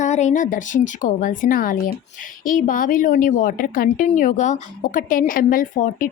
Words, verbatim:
ఒకసారైనా దర్శించుకోవాల్సిన ఆలయం. ఈ బావిలోని వాటర్ కంటిన్యూగా ఒక టెన్ ఎంఎల్ ఫార్టీ